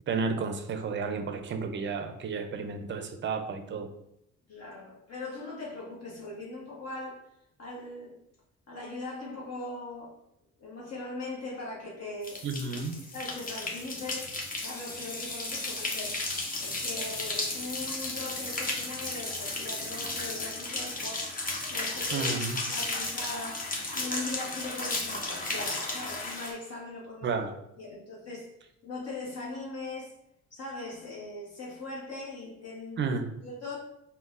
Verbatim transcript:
tener consejo de alguien, por ejemplo, que ya, que ya experimentó esa etapa y todo. Claro, pero tú no te preocupes, volviendo un poco al, al, al ayudarte un poco emocionalmente para que te, Ujú. ¿sabes? Te tranquilices, claro, creo que con esto, porque, porque tú, yo creo que es una de las que ya tenemos que ver aquí tiempo, desde que Ujú. la un día sí lo podemos hacer, ¿sabes? Un examen lo podemos Claro, hacer. Entonces, no te desanimes, ¿sabes? Eh, sé fuerte y ten, Mm. sobre todo